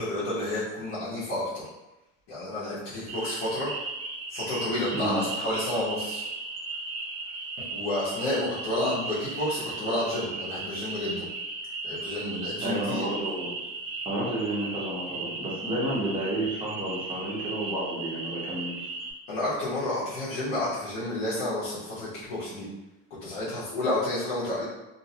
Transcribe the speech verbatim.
الرياضه اللي هي تكون عنيفه اكتر. يعني انا لعبت كيك بوكس فتره فتره طويله بتاع حوالي سنه ونص، واثناء ما كنت بلعب كيك بوكس كنت بلعب جيم. انا بحب الجيم جدا، لعبت جيم لعبت جيم ايوه انا كتير. برضه عملت جيم كذا مرة بس دايما بتلاقي شهر ولا شهرين كده وبقضي يعني ما بكملش. انا اكتر مره قعدت فيها في جيم قعدت في الجيم اللي هي سنه ونص في فتره الكيك بوكس دي، كنت ساعتها في اولى او تانية ثانوي تقريبا.